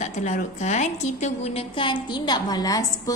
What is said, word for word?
tak terlarutkan, kita gunakan tindak balas